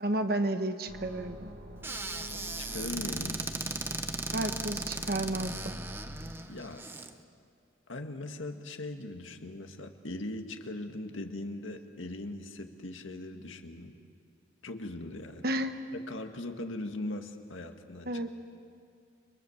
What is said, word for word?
Ama ben eriği çıkarırdım. Çıkarır mıydın? Karpuzu çıkarmazdım. Ya hani mesela şey gibi düşün. Mesela eriği çıkarırdım dediğinde eriğin hissettiği şeyleri düşündüm. Çok üzüldü yani. Ya karpuz o kadar üzülmez hayatında hiç. Evet.